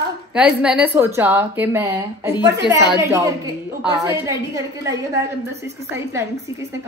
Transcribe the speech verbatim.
Guys मैंने सोचा कि मैं अरीब के साथ जाऊंगी। ऊपर से रेडी करके लाई है बैग, अंदर से इसकी सारी प्लानिंग सी कि इसने